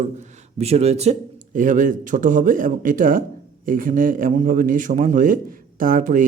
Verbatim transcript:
বিষয় রয়েছে। এইভাবে ছোট হবে এবং এটা এইখানে এমনভাবে নিয়ে সমান হয়ে তারপরে